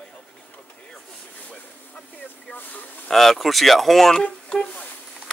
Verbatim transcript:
Uh, of course, you got horn.